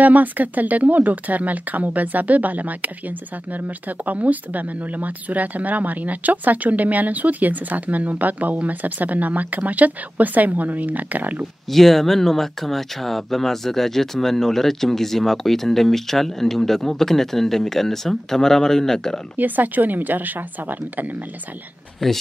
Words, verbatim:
በማስከተል ደግሞ ዶክተር መልካሙ በዛብህ በዓለም አቀፍ የእንስሳት ምርምር ተቋም ውስጥ በመኖ ልማት ዙሪያ ተመራማሪ ናቸው። እሳቸው እንደሚያነሱት የእንስሳት መኖን በአግባቡ መሰብሰብና ማከማቸት ወሳኝ መሆኑን ይናገራሉ። የመኖ ማከማቻ በማዘጋጀት መኖ ለረጅም ጊዜ ማቆየት እንደሚቻል እንዲሁም ደግሞ ብክነትን እንደሚቀንስም ተመራማሪው ይናገራሉ። የእሳቸውን የመጨረሻ ሐሳብ አድምጠን እንመለሳለን።